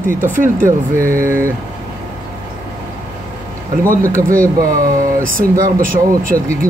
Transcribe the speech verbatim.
את הפילטר, ואני מאוד מקווה ב-עשרים וארבע שעות שהדגיגים